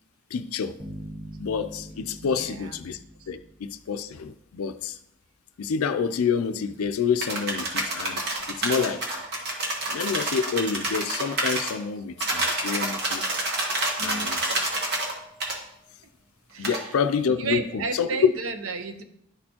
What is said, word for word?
picture, but it's possible Yeah. to be sincere. It's possible, but you see that ulterior motive. There's always someone with it, and it's more like, let me not say always. There's sometimes someone with an ulterior motive, and yeah, probably just Wait, broke home. I Some thank people, God that you do.